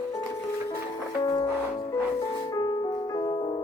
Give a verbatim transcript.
(no speech)